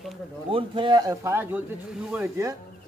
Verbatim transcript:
কোন ফায়ার জ্বলতে শুরু করেছে